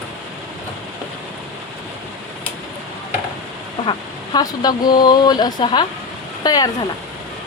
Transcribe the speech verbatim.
पहा, हा सुद्धा गोल असा हा तयार झाला.